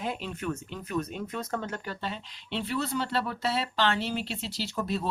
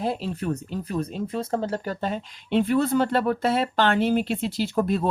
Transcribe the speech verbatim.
है infuse. Infuse infuse का मतलब क्या होता है? इन्फ्यूज़ मतलब होता है पानी में किसी चीज़ को भिगो